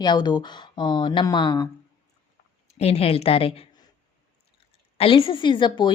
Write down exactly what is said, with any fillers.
ಯಾವುದು ನಮ್ಮ ಏನು ಹೇಳ್ತಾರೆ, ಅಲಿಸಸ್ ಈಸ್ ಅ ಪೋಯಮ್